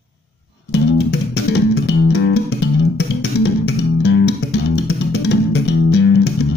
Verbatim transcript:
(no speech)